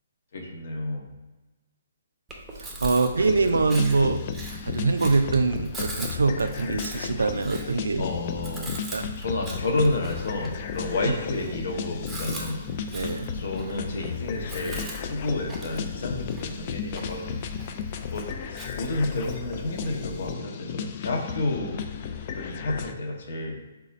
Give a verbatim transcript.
되게 좋네요. 어, B님은 뭐 행복했던 추억 같은 게 있으시다면 어떻게? 어, 저는 아직 결혼을 안 해서 그런 와이프 얘기 이런 거보다는 네. 저는 제 인생에서 제일 크고 약간 인상 깊었던 게 바로 뭐 모든 결혼은 총인들이 것 같긴 한데 저는 대학교 를 차였을 때가 제일